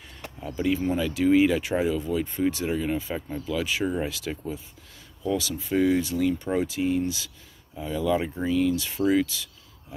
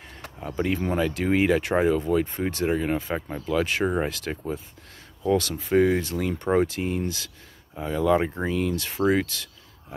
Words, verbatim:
Uh, but even when I do eat, I try to avoid foods that are going to affect my blood sugar. I stick with wholesome foods, lean proteins, uh, a lot of greens, fruits, uh,